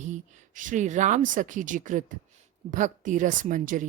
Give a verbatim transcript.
श्री राम सखी जी कृत भक्ति रस मंजरी।